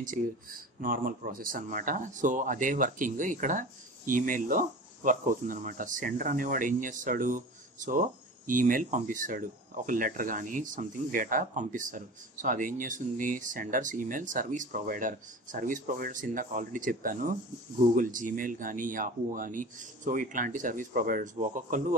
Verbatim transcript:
Normal process అనమాట. So అదే working ఇక్కడ ఈమెయిల్లో వర్క్ అవుతుంది అనమాట. సెండర్ అనేవాడు ఏం చేస్తాడు, సో ఈమెయిల్ పంపిస్తాడు, ఒక లెటర్ కానీ సంథింగ్ డేటా పంపిస్తారు. సో అదేం చేస్తుంది, senders email service provider. Service providers ఇందాక ఆల్రెడీ చెప్పాను, గూగుల్, జీమెయిల్ కానీ, యాహూ కానీ, సో ఇట్లాంటి సర్వీస్ ప్రొవైడర్స్ ఒక్కొక్కళ్ళు